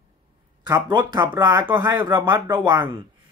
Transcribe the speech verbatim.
ขับรถขับราก็ให้ระมัดระวัง